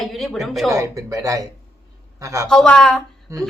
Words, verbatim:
อยู่ในบุญน้ำโชคเป็นไปได้นะครับเพราะว่ามัน